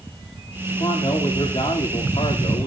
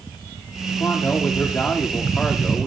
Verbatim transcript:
Pronto with her valuable cargo